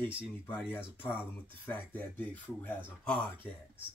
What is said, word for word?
In case anybody has a problem with the fact that Big Fruit has a podcast.